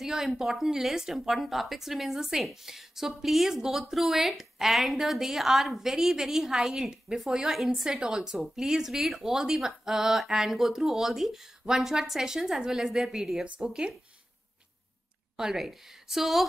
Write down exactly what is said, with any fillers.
your important list, important topics remains the same. So please go through it, and uh, they are very, very high yield before your inset also. Please read all the uh, and go through all the one-shot sessions as well as their P D Fs. Okay. All right. So